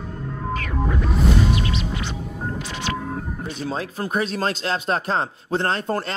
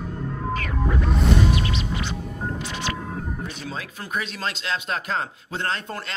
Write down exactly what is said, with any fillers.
Crazy Mike from Crazy Mikes Apps dot com. With an iPhone app